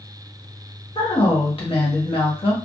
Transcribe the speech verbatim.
"Oh," demanded Malcolm.